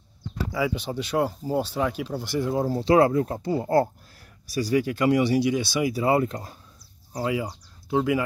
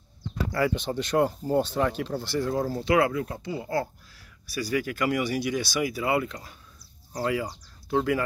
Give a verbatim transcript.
Aí, pessoal, deixa eu mostrar aqui pra vocês agora o motor. Abriu o capô, ó. Vocês veem que é caminhãozinho de direção hidráulica, ó. Olha aí, ó. Turbina